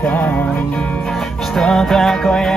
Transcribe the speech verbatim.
Что такое